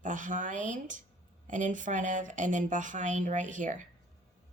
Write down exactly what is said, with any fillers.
behind and in front of, and then behind right here.